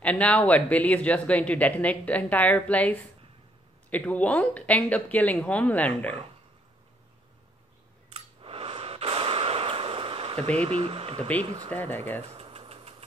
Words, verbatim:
And now what, Billy is just going to detonate the entire place? It won't end up killing Homelander. The baby, the baby's dead, I guess.